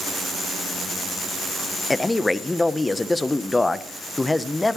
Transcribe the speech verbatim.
At any rate, you know me as a dissolute dog who has never